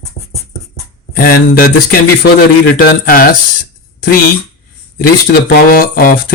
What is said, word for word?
and uh, this can be further rewritten as three raised to the power of